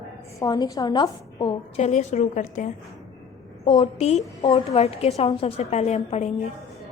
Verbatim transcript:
Phonic sound of O. चलिए शुरू करते हैं। ओ टी ओट वर्ड के साउंड सबसे पहले हम पढ़ेंगे।